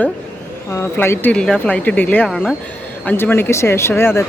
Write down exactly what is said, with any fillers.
Flight ഇല്ല, flight delay ആണ്. അഞ്ച് മണിക്ക് ശേഷമേ അത്